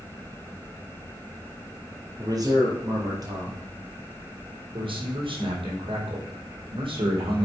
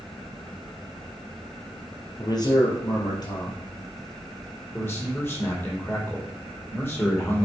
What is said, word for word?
"Reserve," murmured Tom. The receiver snapped and crackled. Mercer had hung